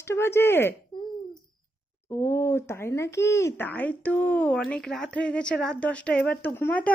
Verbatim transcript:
বাজে? ও তাই নাকি? তাই তো, অনেক রাত হয়ে গেছে, রাত দশটা, এবার তো ঘুমাতে